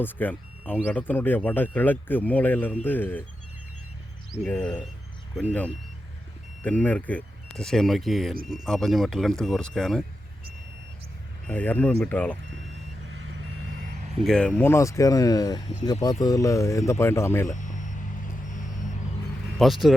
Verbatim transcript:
Scan அவங்க இடத்தினுடைய வடகிழக்கு மூலையிலிருந்து இங்கே கொஞ்சம் தென்மேற்கு திசையை நோக்கி நாற்பத்தஞ்சு மீட்டர் லென்த்துக்கு ஒரு ஸ்கேனு, இரநூறு மீட்டர் ஆழம். இங்கே மூணாவது ஸ்கேனு இங்கே பார்த்ததில் எந்த பாயிண்ட்டும் அமையலை. ஃபஸ்ட்டு